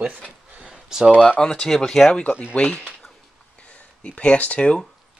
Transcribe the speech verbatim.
with. So uh, on the table here we got the Wii, the P S two,